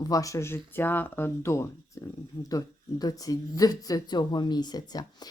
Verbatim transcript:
ваше життя до, до, до, до цього місяця.